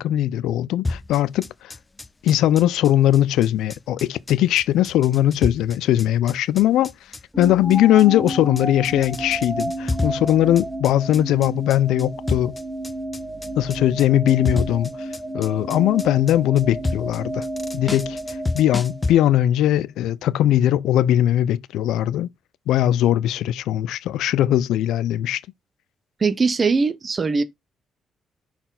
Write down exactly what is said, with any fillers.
takım lideri oldum ve artık insanların sorunlarını çözmeye, o ekipteki kişilerin sorunlarını çözmeye, çözmeye başladım ama ben daha bir gün önce o sorunları yaşayan kişiydim. O sorunların bazılarının cevabı bende yoktu. Nasıl çözeceğimi bilmiyordum. Ee, ama benden bunu bekliyorlardı. Direkt bir an bir an önce e, takım lideri olabilmemi bekliyorlardı. Bayağı zor bir süreç olmuştu. Aşırı hızlı ilerlemiştim. Peki şeyi sorayım.